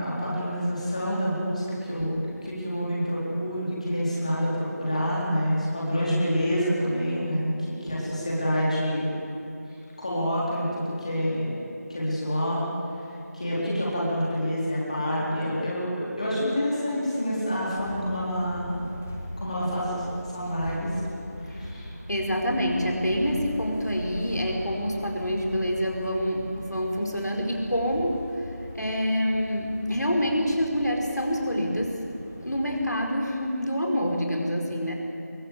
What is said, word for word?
a paralisação da busca que o, que, que o homem procura, que ele é ensinado a procurar, né? Esse padrão de beleza também, né? que, que a sociedade coloca em tudo que é, que é visual, que é o que é o padrão de beleza e a Barbie. Eu, eu, eu acho interessante sim, a forma como ela, como ela faz essa análise. Exatamente, é bem nesse ponto aí, é como os padrões de beleza vão, vão funcionando e como é, realmente as mulheres são escolhidas no mercado do amor, digamos assim, né?